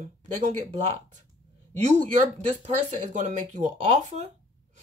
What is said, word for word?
they're going to get blocked. You, your, this person is going to make you an offer.